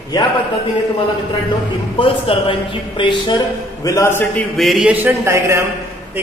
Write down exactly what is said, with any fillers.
या पद्धतीने तुम्हाला मित्रांनो impulse टर्बाइनची pressure velocity variation diagram